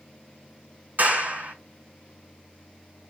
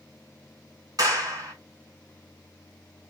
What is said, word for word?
(no speech)